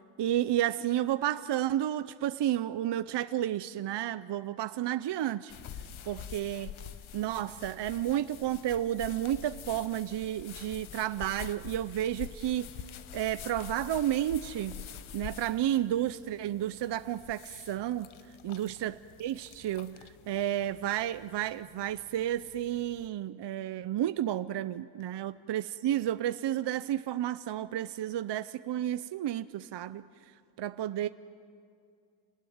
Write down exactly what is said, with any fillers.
E, e assim eu vou passando, tipo assim, o, o meu checklist, né? Vou, vou passando adiante, porque, nossa, é muito conteúdo, é muita forma de, de trabalho, e eu vejo que é, provavelmente, né, para minha indústria, a indústria da confecção, indústria têxtil, é, vai, vai, vai ser assim, é, muito bom para mim, né? Eu preciso, eu preciso dessa informação, eu preciso desse conhecimento, sabe? Para poder